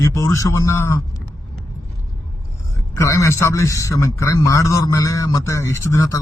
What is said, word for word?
ಈ ಪೌರುಷವನ್ನ crime establish crime ಮಾಡಿದವ್ರ ಮೇಲೆ ಮತ್ತೆ ಎಷ್ಟು ದಿನ